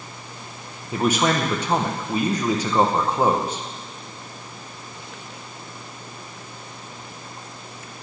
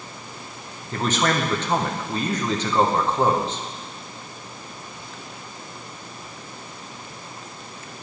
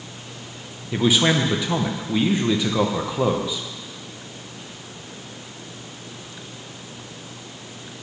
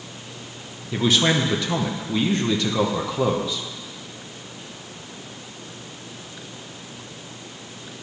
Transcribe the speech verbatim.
If we swam the Potomac, we usually took off our clothes.